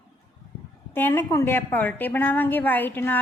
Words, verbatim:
ਤਿੰਨ ਕੁੰਡੇ ਆਪਾਂ ਉਲਟੇ ਬਣਾਵਾਂਗੇ ਵਾਈਟ ਨਾਲ।